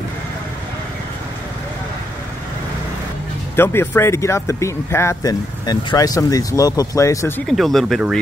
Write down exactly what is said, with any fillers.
Don't be afraid to get off the beaten path and, and try some of these local places. You can do a little bit of research.